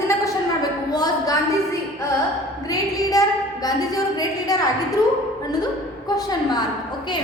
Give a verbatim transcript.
Question ಮಾಡಬೇಕು. Was Gandhiji a great leader? Gandhiji ಅವರು great leader ಆಗಿದ್ರು ಅನ್ನೋದು ಕ್ವಶನ್ ಮಾರ್ಕ್. ಓಕೆ.